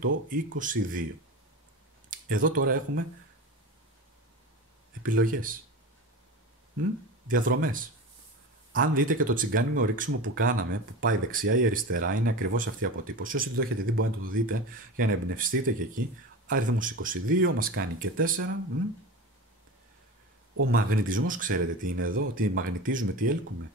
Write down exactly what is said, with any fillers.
το είκοσι δύο. Εδώ τώρα έχουμε επιλογές, Μ? διαδρομές. Αν δείτε και το τσιγκάνιμο ρίξιμο που κάναμε, που πάει δεξιά ή αριστερά, είναι ακριβώς αυτή η αποτύπωση. Όσοι δεν το έχετε δει μπορείτε να το δείτε για να εμπνευστείτε και εκεί. Αριθμός είκοσι δύο μας κάνει και τέσσερα. Μ? Ο μαγνητισμός, ξέρετε τι είναι εδώ, τι μαγνητίζουμε, τι έλκουμε.